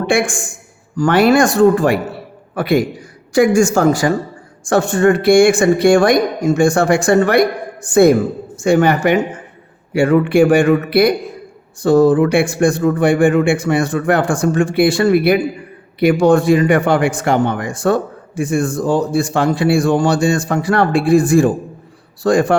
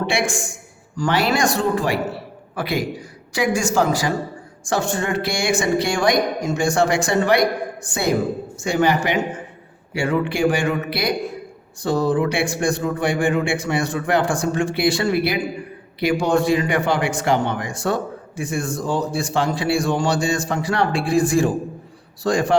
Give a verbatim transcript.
x minus root y. Okay, check this function. Substitute kx and ky in place of x and y. Same, same happened. Here root k by root k. So root x plus root y by root x minus root y. After simplification, we get k power zero into f of x comma y. So this is oh, this function is homogeneous function of degree zero. So f of